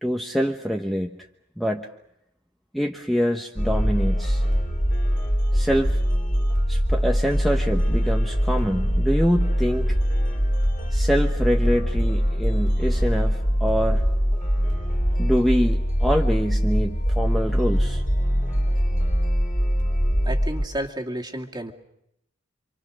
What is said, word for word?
to self regulate, but it fears dominates. Self sp- uh, censorship becomes common. Do you think self regulatory in is enough, or do we always need formal rules? I think self regulation can